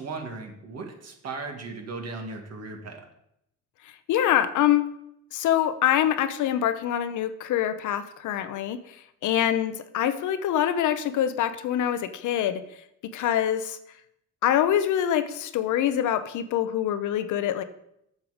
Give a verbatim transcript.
Wondering what inspired you to go down your career path? Yeah, um, so I'm actually embarking on a new career path currently, and I feel like a lot of it actually goes back to when I was a kid because I always really liked stories about people who were really good at like